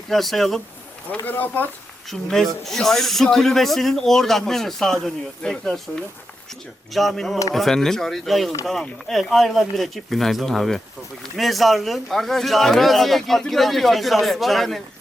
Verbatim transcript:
Biraz sayalım. Hangar Apat. Şu, mez, şu ayrı, su kulübesinin oradan değil mi sağa dönüyor? Evet. Tekrar söyle. Caminin tamam, oradan. Efendim? Yayılın tamam mı? Evet ayrılan bir ekip. Günaydın abi. Mezarlığın. Arkadaşlar araziye gidiyor.